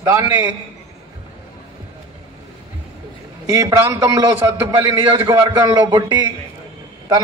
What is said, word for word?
దాన్ని ఈ ప్రాంతంలో సత్తుపల్లి నియోజకవర్గంలో పుట్టి